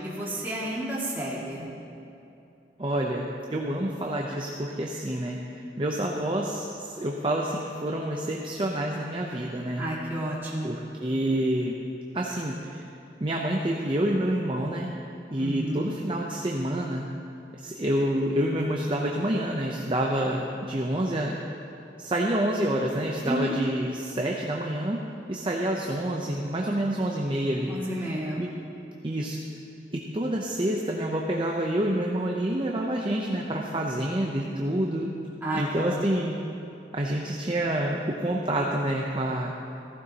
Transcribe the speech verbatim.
que você ainda segue? Olha, eu amo falar disso porque assim, né, meus avós, eu falo assim, que foram excepcionais na minha vida, né? Ai, que ótimo. Porque, assim, minha mãe teve eu e meu irmão, né? E todo Uhum. final de semana, eu, eu e meu irmão estudava de manhã, né? Estudava de onze a... Saía onze horas, né? Estudava Sim, de sete da manhã e saía às onze, mais ou menos onze e meia ali. onze e meia. E- Isso. E toda sexta minha avó pegava eu e meu irmão ali e levava a gente, né, pra fazenda e tudo. Ai, que Então, ótimo. assim, a gente tinha o contato, né, com a,